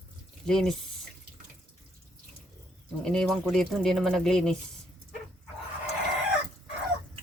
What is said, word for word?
linis. Yung iniwan ko dito, hindi naman naglinis.